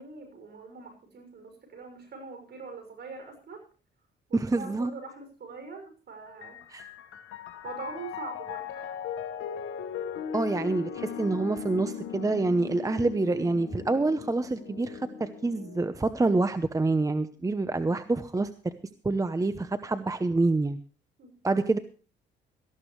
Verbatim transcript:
يبقوا هم محطوطين في النص كده ومش فاهم هو كبير ولا صغير اصلا، وكل واحد بالظبط. كله راح للصغير، ف وضعهم صعب برضه. اه يا عيني بتحسي ان هما في النص كده، يعني الاهل بير... يعني في الاول خلاص الكبير خد تركيز فترة لوحده كمان، يعني الكبير بيبقى لوحده فخلاص التركيز كله عليه فخد حبة حلوين يعني. بعد كده